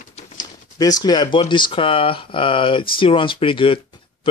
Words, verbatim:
basically I bought this car. Uh, it still runs pretty good.